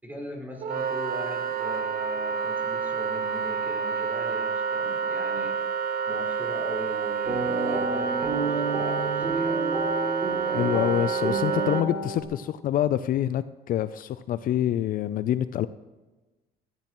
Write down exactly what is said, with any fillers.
تكلف مثلا كل واحد خمسمية سبعمية جنيه كده، مش غالية يا اسطى، يعني موفرة أوي وأوقات بتوصل أبسط حاجة. حلو قوي. بس بس انت طالما جبت سيرة السخنة بقى، ده في هناك في السخنة في مدينة